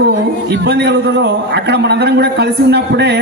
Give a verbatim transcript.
ఇబ్బంది కలుగుతుందో అక్కడ మనందరం కూడా కలిసి ఉన్నప్పుడే